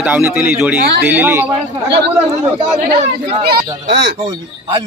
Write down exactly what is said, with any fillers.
तावणी दिली जोडी दिलेली